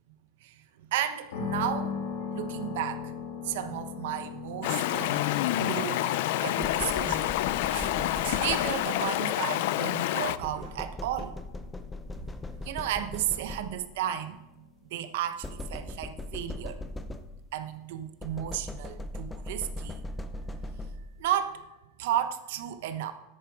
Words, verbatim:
And now, looking back, some of my most memorable lessons in life, they were the ones that didn't work out at all. You know, at this at this time, they actually felt like failure. I mean, too emotional, too risky, not thought through enough.